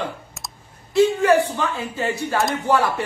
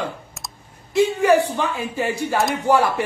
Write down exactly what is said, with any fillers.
Il lui est souvent interdit d'aller voir la personne.